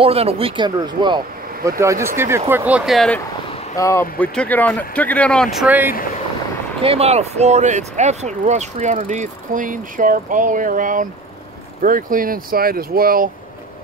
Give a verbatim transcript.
more than a weekender as well. But uh, just give you a quick look at it. Um, we took it on, took it in on trade. Came out of Florida. It's absolutely rust-free underneath, clean, sharp all the way around. Very clean inside as well.